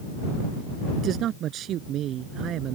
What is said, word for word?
'Tis not much suit me, I am a